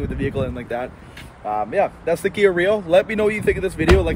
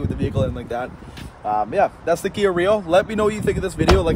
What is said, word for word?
with the vehicle and like that. Um, yeah, that's the Kia Rio. Let me know what you think of this video. Like